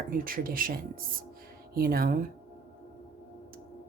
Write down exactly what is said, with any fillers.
new traditions, you know?